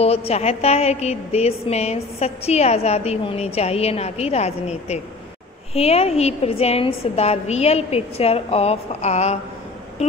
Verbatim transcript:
वो चाहता है कि देश में सच्ची आज़ादी होनी चाहिए, ना कि राजनीतिक। Here he presents the real picture of a